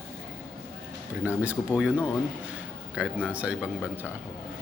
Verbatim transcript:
Prinamis ko po yun noon kahit nasa ibang bansa ako.